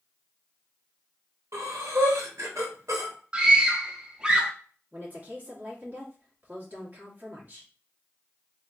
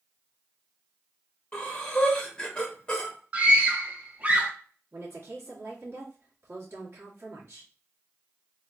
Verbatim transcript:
When it's a case of life and death, clothes don't count for much.